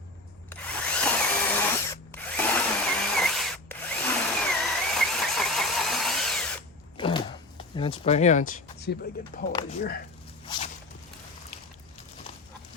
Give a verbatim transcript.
Inch by inch. See if I can pull it here.